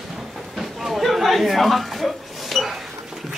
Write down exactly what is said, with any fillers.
太长。